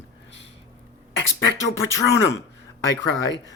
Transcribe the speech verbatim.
"Expecto Patronum!" I cry,